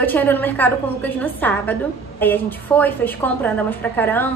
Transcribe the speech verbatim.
Eu tinha ido no mercado com o Lucas no sábado. Aí a gente foi, fez compra, andamos pra caramba.